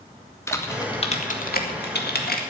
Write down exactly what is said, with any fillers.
(no speech)